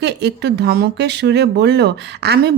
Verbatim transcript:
একটু ধমকের সুরে বলল, আমি